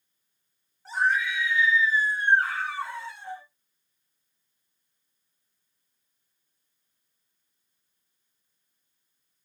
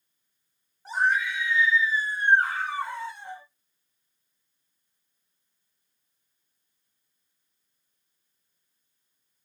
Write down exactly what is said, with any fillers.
(no speech)